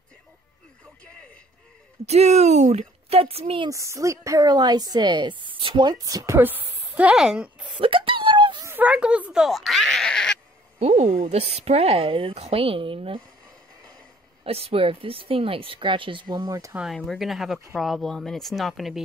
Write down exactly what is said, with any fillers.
Dude, that's me in sleep paralysis. twenty percent? Look at the little freckles though. Ah! Ooh, the spread. Clean. I swear, if this thing like scratches one more time, we're gonna have a problem and it's not gonna be